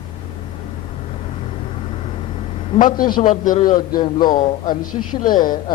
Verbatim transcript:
మతీశ్వర ఇరవై అధ్యాయంలో ఆయన శిష్యులే